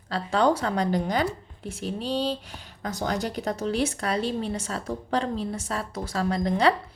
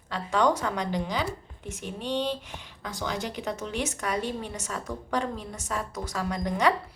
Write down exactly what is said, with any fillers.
Atau sama dengan di sini langsung aja kita tulis kali minus satu per minus satu sama dengan